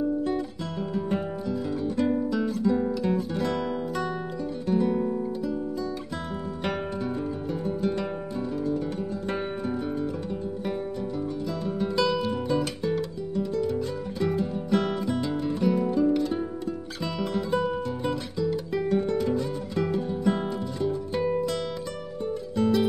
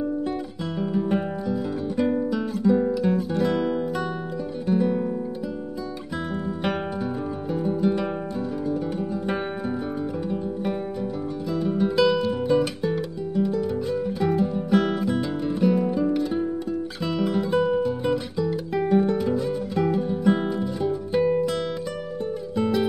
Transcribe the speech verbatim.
(no speech)